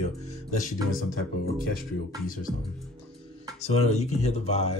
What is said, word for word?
unless you're doing some type of orchestral piece or something. So anyway, you can hear the vibe.